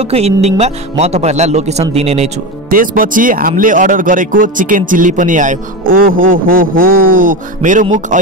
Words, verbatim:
को इन्डिङमा म तपाईहरुलाई लोकेसन दिने नै छु। त्यसपछि हामीले अर्डर गरेको चिकन चिल्ली पनि आयो। ओहो हो हो मेरो मुख